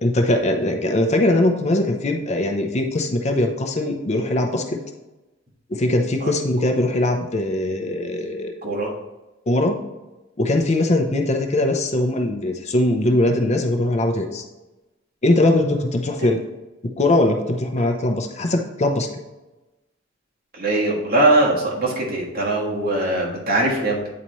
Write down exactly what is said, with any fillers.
أنت ك ك أنا فاكر إن أنا كنت مثلًا كان في يعني في قسم كده بينقسم بيروح يلعب باسكت، وفي كان في آه. قسم كده بيروح يلعب كورة. كورة، وكان في مثلًا اتنين، تلاتة كده بس هُم اللي تحسّهم دول ولاد الناس اللي بيروحوا يلعبوا تنس. أنت بقى كنت كنت بتروح فين؟ الكورة والّا كنت بتروح مع تلعب باسكت؟ حاسسك كنت بتلعب باسكت. لا ي لا، لا ص باسكت إيه؟ أنت لو أنت عارفني يا ابني.